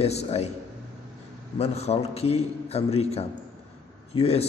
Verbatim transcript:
ئێس ئای من خەڵکی ئەمریکام. یو ئێس